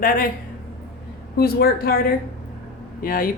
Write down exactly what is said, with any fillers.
Better? Who's worked harder? Yeah, you